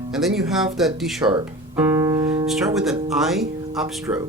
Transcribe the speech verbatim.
And then you have that D sharp. Start with an I upstroke.